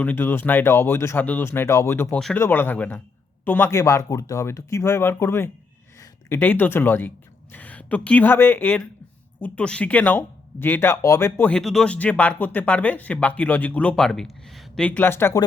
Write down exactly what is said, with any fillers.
জনিত দোষ না, এটা অবৈধ সাধ্য দোষ না, এটা অবৈধ পক্ষ, সেটা তো বলা থাকবে না, তোমাকে বার করতে হবে। তো কীভাবে বার করবে? এটাই তো হচ্ছে লজিক। তো কিভাবে এর উত্তর শিখে নাও যে এটা অব্যপ্য হেতু দোষ যে বার করতে পারবে সে বাকি লজিকগুলো পারবে। তো এই ক্লাসটা করে